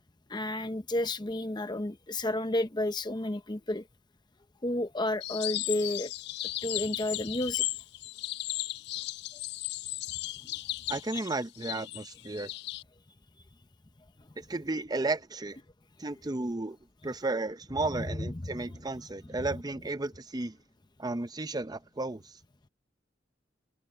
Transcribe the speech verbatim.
and just being around surrounded by so many people who are all there to enjoy the music. I can imagine the atmosphere. It could be electric. I tend to prefer smaller and intimate concert. I love being able to see a musician up close.